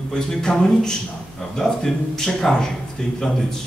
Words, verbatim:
powiedzmy kanoniczna, prawda, w tym przekazie, w tej tradycji.